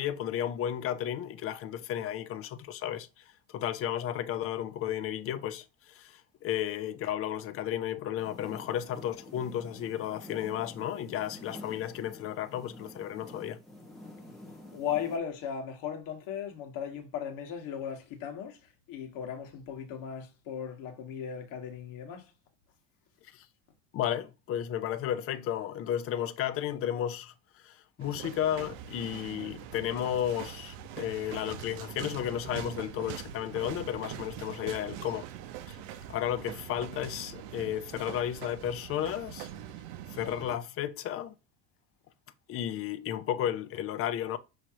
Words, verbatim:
pondría un buen catering y que la gente cene ahí con nosotros, ¿sabes? Total, si vamos a recaudar un poco de dinerillo, pues eh, yo hablo con los del catering, no hay problema, pero mejor estar todos juntos, así, graduación y demás, ¿no? Y ya si las familias quieren celebrarlo, pues que lo celebren otro día. Guay, vale, o sea, mejor entonces montar allí un par de mesas y luego las quitamos y cobramos un poquito más por la comida, el catering y demás. Vale, pues me parece perfecto. Entonces tenemos catering, tenemos música y tenemos eh, la localización, es lo que no sabemos del todo exactamente dónde, pero más o menos tenemos la idea del cómo. Ahora lo que falta es eh, cerrar la lista de personas, cerrar la fecha y, y un poco el, el horario, ¿no?